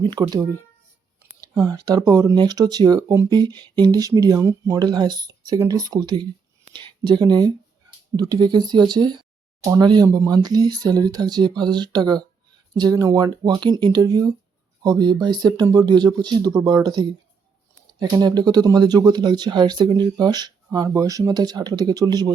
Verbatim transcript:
Submit করতে হবে। আর তারপর নেক্সট হচ্ছে ওমপি English medium model high secondary school থেকে, যেখানে দুটি ভ্যাকেন্সি আছে। অনারিয়াম বা মান্থলি স্যালারি থাকছে পাঁচ হাজার টাকা, যেখানে ওয়াক ইন ইন্টারভিউ হবে বাইশ সেপ্টেম্বর দুই হাজার পঁচিশ দুপুর বারোটা থেকে। এখানে অ্যাপ্লাই করতে তোমাদের যোগ্যতা লাগছে হায়ার সেকেন্ডারি পাস, আর বয়সসীমা থাকছে আঠারো থেকে চল্লিশ বছর।